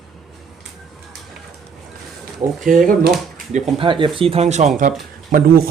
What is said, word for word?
โอเคครับเนาะเดี๋ยวผมพา เอฟ ซี ทางช่องครับมาดู